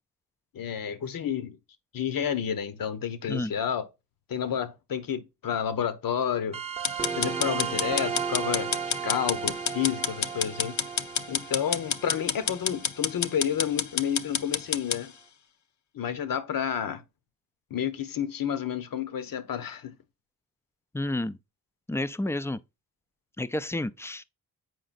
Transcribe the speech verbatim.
é, curso de, de engenharia, né? Então tem que ir Hum. presencial, tem, labora, tem que ir para laboratório, fazer prova direto, prova de cálculo, física, essas coisas assim. Então, para mim, é quando estou no segundo período, é muito, meio que no comecinho, né? Mas já dá pra meio que sentir mais ou menos como que vai ser a parada. Hum. É isso mesmo. É que assim.